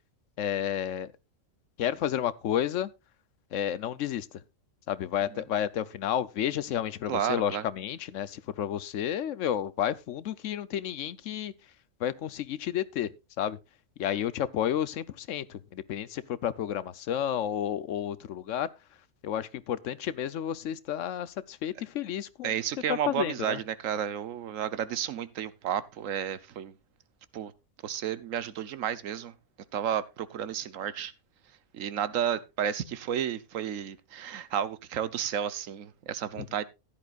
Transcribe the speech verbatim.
É, quer fazer uma coisa, é, não desista, sabe? Vai até, vai até o final, veja se realmente para você, Claro, claro. logicamente, né? Se for para você, meu, vai fundo que não tem ninguém que vai conseguir te deter, sabe? E aí eu te apoio cem por cento, independente se for para programação ou, ou outro lugar. Eu acho que o importante é mesmo você estar satisfeito e feliz com É o que isso você que é está uma boa fazendo, amizade, né? né, cara? Eu, eu agradeço muito aí o papo. É, foi, tipo, você me ajudou demais mesmo. Eu tava procurando esse norte. E nada, parece que foi, foi algo que caiu do céu, assim. Essa vontade.